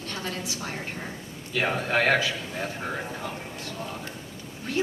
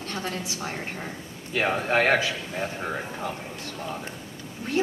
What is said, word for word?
how that inspired her. Yeah, I actually met her at Company's father.